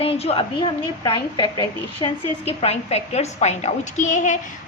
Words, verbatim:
जो अभी हमने प्राइम फैक्टराइजेशन से इसके प्राइम फैक्टर्स फाइंड आउट किए हैं